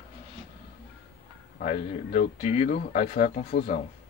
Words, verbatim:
Aí deu tiro, aí foi a confusão.